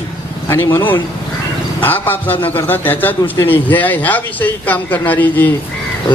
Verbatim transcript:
आणि म्हणून हा पापसाद न करता त्याच्या दृष्टीने ह्या ह्या विषयी काम करणारी जी